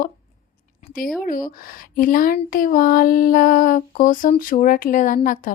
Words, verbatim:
దేవుడు ఇలాంటి వాళ్ళ కోసం చూడట్లేదని నాకు